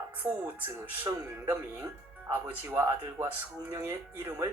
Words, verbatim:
父子圣灵的名, 아버지와 아들과 성령의 이름을